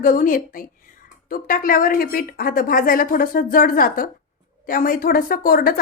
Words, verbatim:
गळून येत नाही। तूप टाकल्यावर हे पीठ हात भाजायला थोडंसं जड जातं, त्यामुळे थोडंसं कोरडं